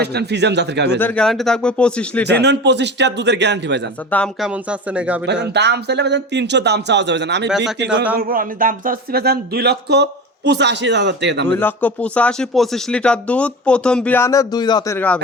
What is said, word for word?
stand ফিজিয়াম জাতের গাবি দুধের গ্যারান্টি থাকবে পঁচিশ লিটার জেনুইন পঁচিশ টা দুধের গ্যারান্টি ভাইজান আচ্ছা দাম কেমন চাচ্ছেন এই গাবিটা ভাইজান দাম চাইলে ভাইজান তিনশো দাম চাওয়া যাবে ভাইজান আমি বিক্রি করব আমি দাম চাচ্ছি ভাইজান দুই লক্ষ পঁচাশি হাজার টাকা দাম দুই লক্ষ পঁচাশি পঁচিশ লিটার দুধ প্রথম বিয়ানে দুই দাঁতের গাবি